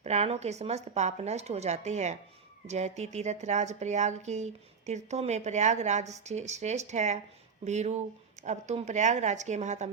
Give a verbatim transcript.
प्राणों के समस्त पाप नष्ट हो जाते हैं। जयति तीर्थराज प्रयाग की तीर्थों में प्रयागराज श्रेष्ठ है। भीरू, अब तुम प्रयागराज के महात्म